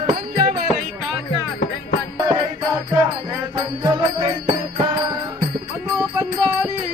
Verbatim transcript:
தஞ்சவரை காக்க என் தஞ்சவரை காக்க என் சஞ்சலத்தை தீர்க்க அங்கோ பந்தாரி